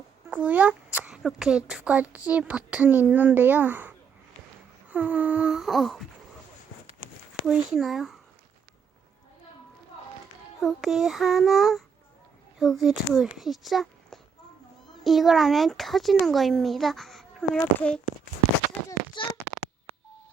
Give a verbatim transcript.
있고요. 이렇게 두 가지 버튼이 있는데요. 어, 어 보이시나요? 여기 하나, 여기 둘 있죠? 이걸 하면 켜지는 거입니다. 그럼 이렇게 켜졌죠?